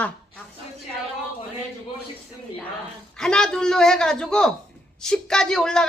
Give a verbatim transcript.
박수 치라고 보내주고 싶습니다. 하나 둘로 해가지고 십까지 올라가.